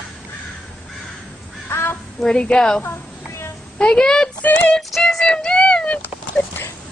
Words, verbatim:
Ow. Where'd he go? I can't see, it's too zoomed in.